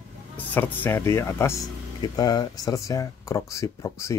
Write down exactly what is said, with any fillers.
search-nya di atas, kita search-nya Croxy Proxy.